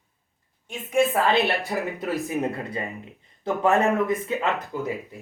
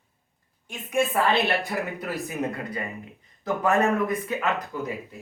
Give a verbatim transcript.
इसके सारे लक्षण मित्रों इसी में घट जाएंगे। तो पहले हम लोग इसके अर्थ को देखते हैं।